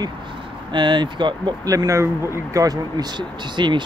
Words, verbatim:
Uh, if you got, what, let me know what you guys want me to see me